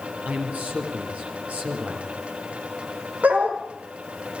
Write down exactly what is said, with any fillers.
I am so pleased, so glad.